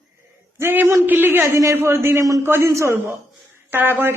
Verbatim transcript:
যে এমন কি লিগা দিনের পর দিন এমন কদিন চলবো। তারা কয়